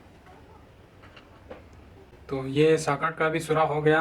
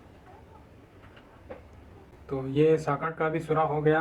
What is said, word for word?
तो ये सॉकेट का भी सुराख हो गया।